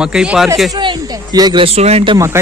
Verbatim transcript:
मकई पार्क है, ये एक रेस्टोरेंट है मकई